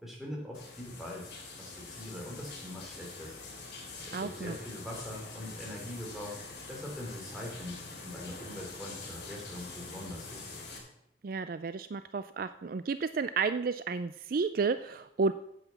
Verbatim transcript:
verschwindet oft viel Wald, was für Tiere und das Klima schlecht ist. Es wird Auch sehr noch. viel Wasser und Energie gebraucht. Deshalb sind Recycling und eine umweltfreundliche Herstellung besonders wichtig. Ja, da werde ich mal drauf achten. Und gibt es denn eigentlich ein Siegel, o-